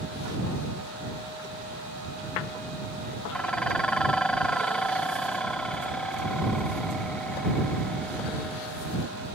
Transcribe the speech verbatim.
(no speech)